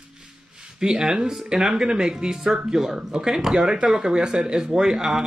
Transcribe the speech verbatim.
the ends, and I'm gonna make these circular, okay? Y ahorita lo que voy a hacer es voy a